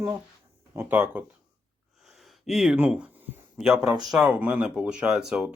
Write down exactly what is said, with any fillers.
Ну, отак от. І, ну, я правша, в мене, виходить, от